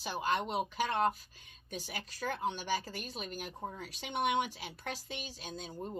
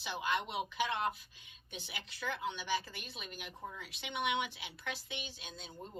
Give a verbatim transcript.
So I will cut off this extra on the back of these, leaving a quarter inch seam allowance, and press these, and then we will